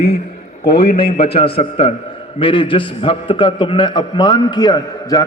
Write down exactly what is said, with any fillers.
कोई नहीं बचा सकता। मेरे जिस भक्त का तुमने अपमान किया, जा